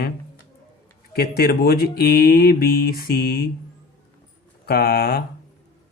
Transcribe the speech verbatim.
कि त्रिभुज A B C का